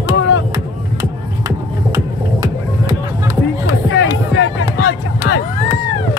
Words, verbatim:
uno, cinco, seis, siete, ocho, ay.